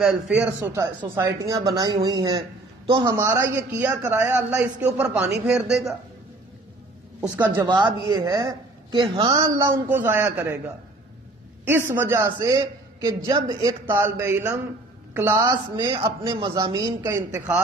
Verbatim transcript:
Welfare सोसाइटियां बनाई हुई हैं, तो हमारा ये किया कराया अल्लाह इसके ऊपर पानी फेर देगा? उसका जवाब ये है कि हां, अल्लाह उनको जाया करेगा। इस वजह से कि जब एक तालिब इल्म क्लास में अपने मज़ामीन का इंतखाब